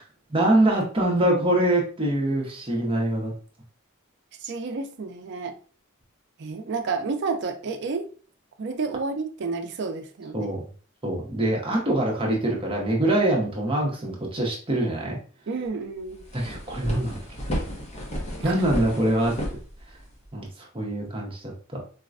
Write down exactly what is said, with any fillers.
何だったんだこれっていう不思議な映画だった。不思議ですね。え、なんか見た後、え、え、これで終わりってなりそうですよね。そう、そう。で、後から借りてるから、メグライアンもトム・ハンクスもこっちは知ってるじゃない。うんうん。だけど、これ何なんだっけ、何なんだこれはって、うん、そういう感じだった。